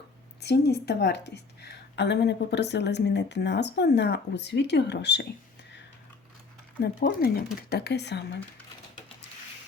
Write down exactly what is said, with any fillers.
Цінність та вартість. Але мене попросили змінити назву на «У світі грошей». Наповнення буде таке саме.